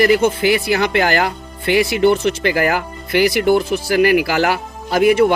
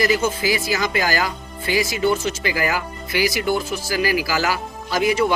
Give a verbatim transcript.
देखो फेस यहाँ पे आया, फेस ही डोर स्विच पे गया, फेस ही डोर स्विच ने निकाला। अब ये जो